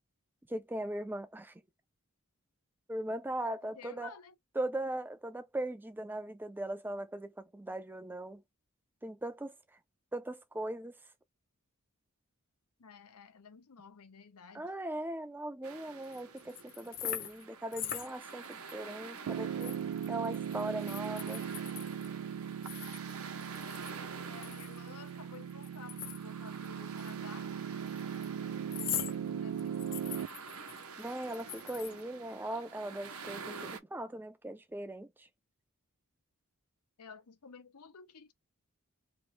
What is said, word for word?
O que que tem a minha irmã? Minha irmã tá, tá Tem toda, irmã, né? toda, toda perdida na vida dela, se ela vai fazer faculdade ou não. Tem tantos, tantas coisas. É, é, ela é muito nova ainda, a idade. Ah, é, novinha, né? Aí fica assim toda perdida. Cada dia é um assunto diferente, cada dia é uma história nova. É, minha irmã acabou de voltar, voltar do Canadá. Deve ter cinco anos. Né? Ela ficou aí, né? Ela, ela deve ter sentido falta, né? Porque é diferente. É, ela quis comer tudo que